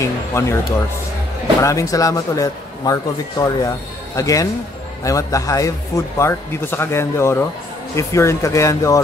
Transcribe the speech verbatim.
on your tours. Maraming salamat ulit, Marco Victoria. Again, I'm at the Hive Food Park dito sa Cagayan de Oro. If you're in Cagayan de Oro,